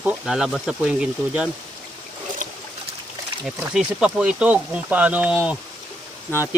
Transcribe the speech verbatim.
Po, lalabas na po yung ginto dyan. May proseso pa po ito kung paano natin